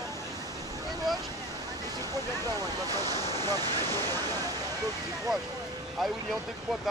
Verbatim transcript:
Você pode entrar onde? Aí o leão tem que botar